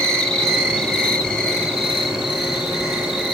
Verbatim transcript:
(no speech)